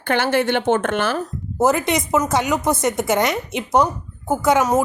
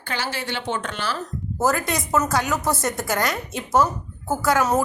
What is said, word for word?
கிழங்கு இதில் போட்டுடலாம். ஒரு டீஸ்பூன் கல்லுப்பு சேர்த்துக்கிறேன். இப்போ குக்கரை மூடி